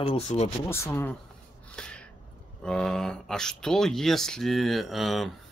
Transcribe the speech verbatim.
задался вопросом, а что если